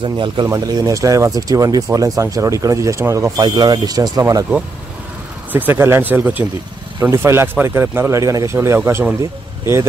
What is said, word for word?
Yalkal Mandal ఇది national highway one sixty-one B four line sanction road. ఇక్కడ నుంచి just మనకు ఒక ఫైవ్ కిలోమీటర్ డిస్టెన్స్ లో మనకు సిక్స్ ఎకర్ ల్యాండ్ సేల్కి వచ్చింది. Twenty five lakhs per acre చెప్తున్నారు. లైట్గా నెగోషియబుల్ అవకాశం ఉంది. ఏదైతే